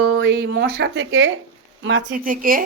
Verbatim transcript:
তো এই মশা থেকে মাছি থেকে